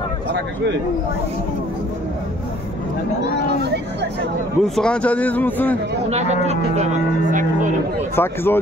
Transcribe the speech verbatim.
Bunisi qancha dedingiz bunisini? Bunaqa to'rt yuz oyman. sakkiz oylik. sakkiz oylik.